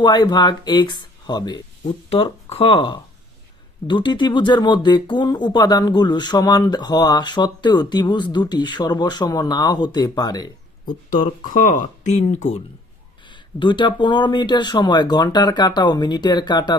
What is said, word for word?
Y ভাগ x হবে। উত্তর খ। দুটি ত্রিভুজের মধ্যে কোন উপাদানগুলো সমান হওয়া সত্ত্বেও ত্রিভুজ দুটি সর্বসম না হতে পারে? উত্তর খ, তিন কোণ। দুইটা পনেরো মিনিটের সময় ঘন্টার কাঁটা ও মিনিটের কাঁটার